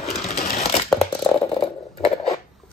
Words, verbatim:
(no speech)